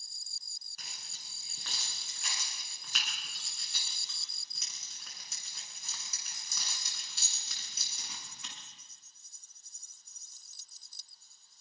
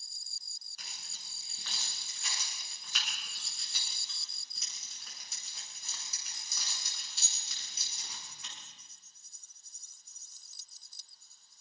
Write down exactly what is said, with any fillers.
(no speech)